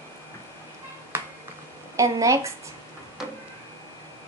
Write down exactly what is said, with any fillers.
And next